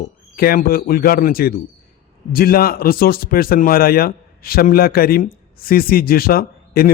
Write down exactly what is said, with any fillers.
Camp ഉദ്ഘാടനം ചെയ്തു. ജില്ലാ resource പേഴ്സൺമാരായ Shamla Kareem, C C Jisha